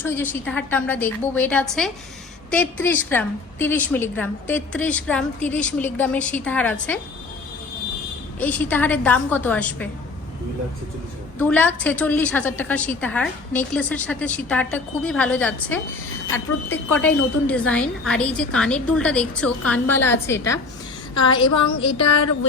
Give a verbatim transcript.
ওই যে সীতাহারটা আমরা দেখবো, ওয়েট আছে তেত্রিশ গ্রাম তিরিশ মিলিগ্রাম, তেত্রিশ গ্রাম তিরিশ মিলিগ্রামের সীতাহার আছে। এই সীতাহারের দাম কত আসবে? দু লাখ ছেচল্লিশ হাজার টাকার সীতাহার। নেকলেসের সাথে সীতাহারটা খুবই ভালো যাচ্ছে, আর প্রত্যেক কটাই নতুন ডিজাইন। আর এই যে কানের দুলটা দেখছো, কানবালা আছে এটা, এবং এটার